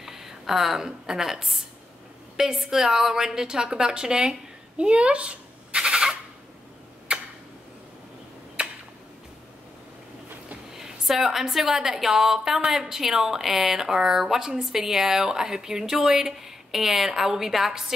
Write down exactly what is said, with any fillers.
Um, and that's basically all I wanted to talk about today. Yes. So I'm so glad that y'all found my channel and are watching this video. I hope you enjoyed, and I will be back soon.